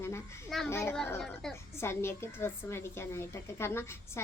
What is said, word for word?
അങ്ങനെ ശരണ്യക്ക് ഡ്രസ്സ് മേടിക്കാനായിട്ടൊക്കെ. കാരണം